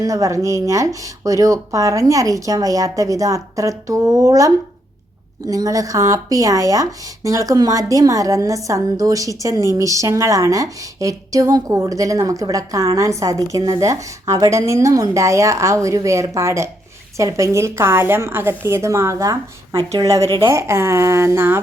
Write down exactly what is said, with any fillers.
എന്ന് പറഞ്ഞു കഴിഞ്ഞാൽ ഒരു പറഞ്ഞറിയിക്കാൻ വയ്യാത്ത വിധം അത്രത്തോളം നിങ്ങൾ ഹാപ്പിയായ, നിങ്ങൾക്ക് മതിമറന്ന് സന്തോഷിച്ച നിമിഷങ്ങളാണ് ഏറ്റവും കൂടുതൽ നമുക്കിവിടെ കാണാൻ സാധിക്കുന്നത്. അവിടെ നിന്നുമുണ്ടായ ആ ഒരു വേർപാട് ചിലപ്പോൾ കാലം അകത്തിയതുമാകാം, മറ്റുള്ളവരുടെ നാവ്